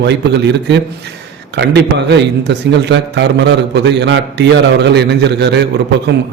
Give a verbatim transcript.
வாய்ப்புகள் இருக்குது. கண்டிப்பாக இந்த சிங்கிள் ட்ராக் தாறுமாறாக இருக்க போகுது. ஏன்னா டிஆர் அவர்கள் இணைஞ்சிருக்காரு. ஒரு பக்கம்